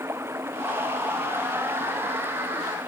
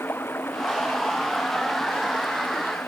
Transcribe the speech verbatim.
(no speech)